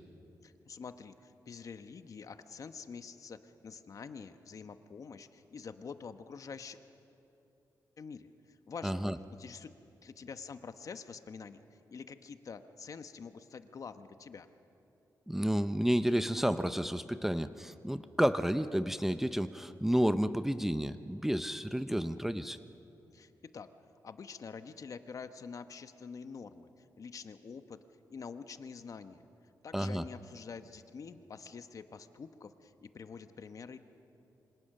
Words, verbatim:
Смотри, без религии акцент сместится на знание, взаимопомощь и заботу об окружающем мире. Важно, Ага. интересует ли тебя сам процесс воспоминаний или какие-то ценности могут стать главными для тебя? Ну, мне интересен сам процесс воспитания. Ну, вот как родители объясняют детям нормы поведения без религиозных традиций? Итак, обычно родители опираются на общественные нормы, личный опыт и научные знания. Также Ага. они обсуждают с детьми последствия поступков и приводят примеры